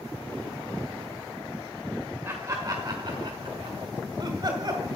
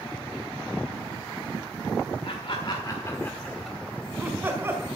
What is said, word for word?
(no speech)